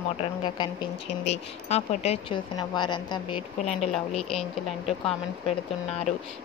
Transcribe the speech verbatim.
మోడర్న్గా కనిపించింది. ఆ ఫొటోస్ చూసిన వారంతా బ్యూటిఫుల్ అండ్ లవ్లీ ఏంజల్ అంటూ కామెంట్స్ పెడుతున్నారు.